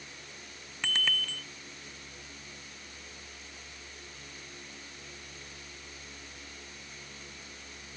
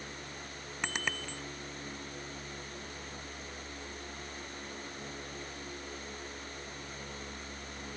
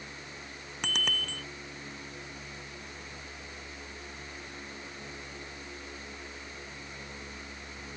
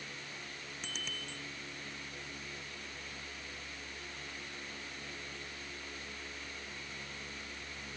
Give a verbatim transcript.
(no speech)